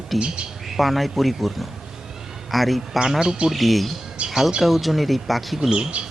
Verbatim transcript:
একটি পানায় পরিপূর্ণ, আর এই পানার উপর দিয়েই হালকা ওজনের এই পাখিগুলো